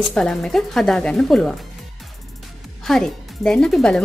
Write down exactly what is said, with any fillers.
පළම් එක හදාගන්න පුළුවන්. හරි. දැන් අපි බලමු